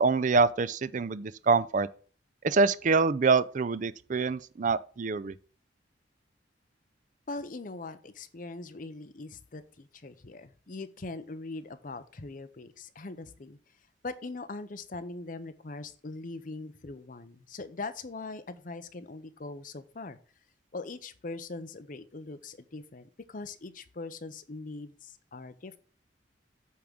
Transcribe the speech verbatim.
only after sitting with discomfort. It's a skill built through the experience, not theory. Well, you know what? Experience really is the teacher here. You can read about career breaks endlessly, but you know, understanding them requires living through one. So that's why advice can only go so far. Well, each person's break looks different because each person's needs are different.